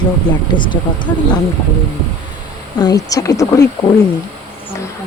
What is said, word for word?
Blood টেস্টের কথা, আমি করিনি, ইচ্ছাকৃত করেই করিনি।